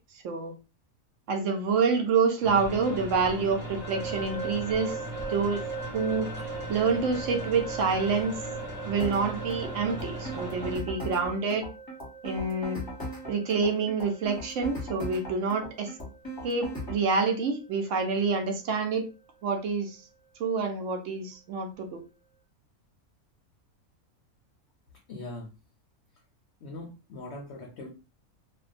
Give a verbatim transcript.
So, as the world grows louder, the value of reflection increases. Those who learn to sit with silence will not be empty, so they will be grounded in reclaiming reflection. So, we do not escape reality, we finally understand it, what is true and what is not to do. Yeah, you know, modern productivity